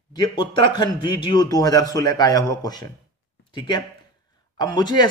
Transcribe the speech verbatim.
ये उत्तराखंड वीडियो दो हज़ार सोलह का आया हुआ क्वेश्चन, ठीक है। अब मुझे